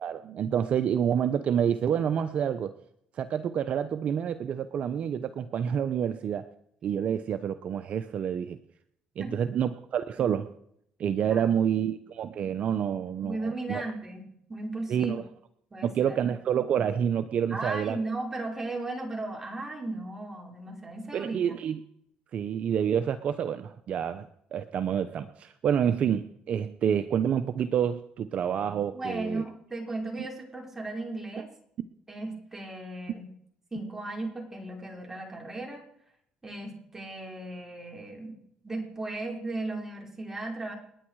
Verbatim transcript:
Claro. Entonces, en un momento que me dice, bueno, vamos a hacer algo, saca tu carrera tú primero, después yo saco la mía y yo te acompaño a la universidad. Y yo le decía, pero ¿cómo es eso? Le dije. Y entonces no salí solo. Ella era muy como que, no, no, Muy no, no, dominante, muy sí, impulsivo, no, puede no quiero que ser. andes solo por ahí, no quiero ni Ay, saber. no, pero qué bueno, pero, ay, no, demasiada Bueno, y, inseguridad. y- sí, y debido a esas cosas, bueno, ya estamos donde estamos. Bueno, en fin, este, cuéntame un poquito tu trabajo, que... Bueno, te cuento que yo soy profesora de inglés, este, cinco años porque es lo que dura la carrera. Este, después de la universidad trabajé